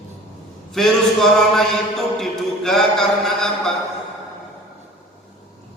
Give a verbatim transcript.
Virus corona itu diduga karena apa?